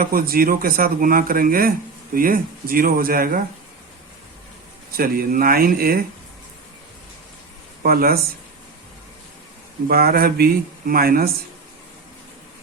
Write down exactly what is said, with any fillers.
को जीरो के साथ गुना करेंगे तो ये जीरो हो जाएगा। चलिए नाइन ए प्लस बारह बी माइनस